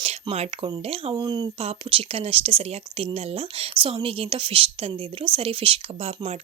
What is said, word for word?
ಮಾಡಿಕೊಂಡೆ. ಅವನ ಪಾಪು ಚಿಕನ್ ಅಷ್ಟೇ ಸರಿಯಾಗಿ ತಿನ್ನಲ್ಲ, ಸೊ ಅವನಿಗಿಂತ ಫಿಶ್ ತಂದಿದ್ರು. ಸರಿ ಫಿಶ್ ಕಬಾಬ್ ಮಾಡಿ